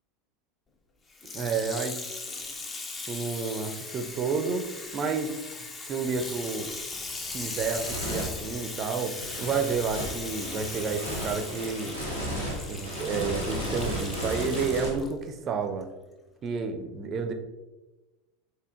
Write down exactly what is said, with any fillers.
É, aí tu não assistiu todo, mas se um dia tu quiser assistir assim e tal, tu vai ver lá que vai chegar esse cara que é, ele tem um bicho. Aí ele é o único que salva. E eu,